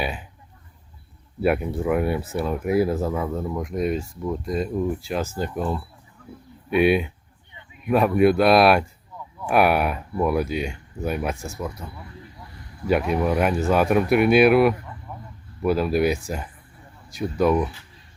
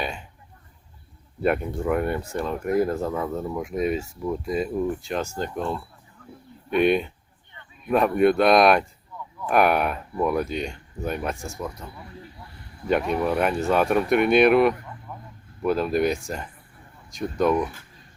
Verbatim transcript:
Дякую Збройним силам України за надану можливість бути учасником і наблюдати, а молоді займатися спортом. Дякуємо організаторам турніру. Будемо дивитися. Чудово.